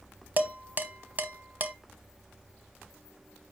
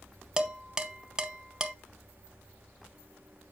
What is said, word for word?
(no speech)